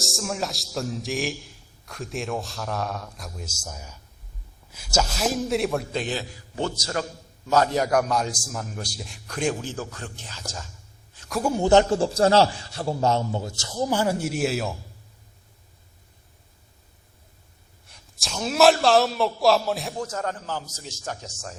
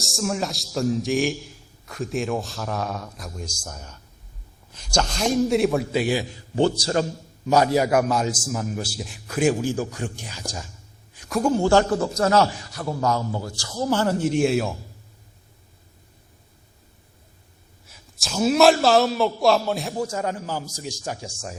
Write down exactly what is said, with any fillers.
말씀을 하시던지 그대로 하라라고 했어요. 자, 하인들이 볼 때에 모처럼 마리아가 말씀한 것이 그래 우리도 그렇게 하자. 그건 못할 것 없잖아 하고 마음먹어. 처음 하는 일이에요. 정말 마음먹고 한번 해보자라는 마음속에 시작했어요.